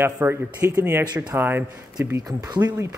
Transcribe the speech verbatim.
effort, you're taking the extra time to be completely